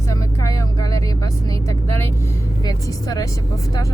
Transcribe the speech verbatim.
zamykają, galerie, baseny i tak dalej, więc historia się powtarza.